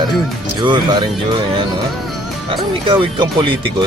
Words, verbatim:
June. June, parang June, yan, no? Parang ikaw, ikaw politiko.